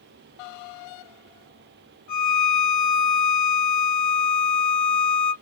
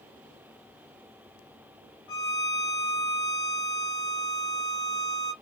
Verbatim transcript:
(no speech)